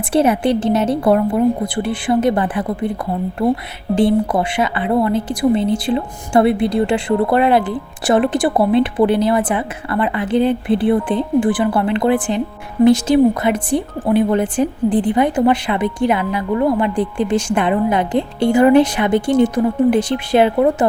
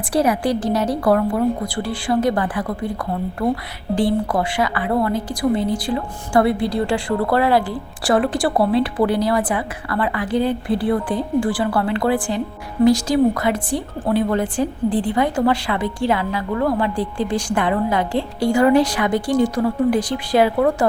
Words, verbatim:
আজকে রাতের ডিনারে গরম গরম কচুরির সঙ্গে বাঁধাকপির ঘন্ট, ডিম কষা আরও অনেক কিছু মেনু ছিল। তবে ভিডিওটা শুরু করার আগে চলো কিছু কমেন্ট পড়ে নেওয়া যাক। আমার আগের এক ভিডিওতে দুজন কমেন্ট করেছেন, মিষ্টি মুখার্জি, উনি বলেছেন, দিদিভাই তোমার সাবেকি রান্নাগুলো আমার দেখতে বেশ দারুণ লাগে, এই ধরনের সাবেকি নিত্য নতুন রেসিপি শেয়ার করো।